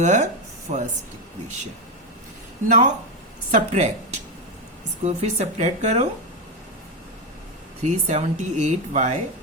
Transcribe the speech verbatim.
your first equation. Now subtract, इसको फिर subtract करो, three seventy-eight y